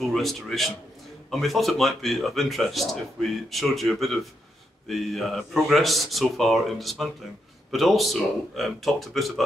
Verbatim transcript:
full restoration. And we thought it might be of interest if we showed you a bit of the uh, progress so far in dismantling, but also um, talked a bit about